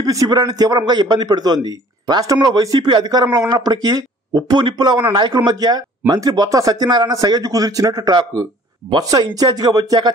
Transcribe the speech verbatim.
YCP శిబిరాన్ని తీవ్రంగా ఇబ్బంది పెడుతోంది. రాష్ట్రంలో వైసీపీ అధికారంలో ఉన్నప్పటికీ ఉప్పు నిప్పులా ఉన్న నాయకుల మధ్య మంత్రి బొత్స సత్యనారాయణ సయోధ్య కుదిర్చినట్టు టాక్. బొత్స ఇన్ఛార్జిగా వచ్చాక